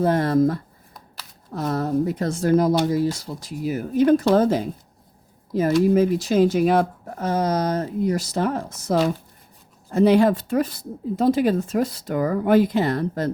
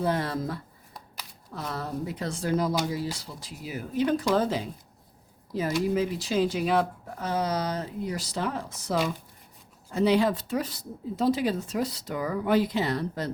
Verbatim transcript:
them um, because they're no longer useful to you. Even clothing. You know, you may be changing up uh, your style. So, and they have thrift. Don't take it to the thrift store. Well, you can, but